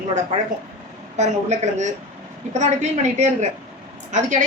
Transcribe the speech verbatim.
உங்களோட பழக்கம் பாருங்கள். உருளைக்கிழங்கு இப்போ தான் அப்படி க்ளீன் பண்ணிகிட்டே இருக்கிறேன். அதுக்கு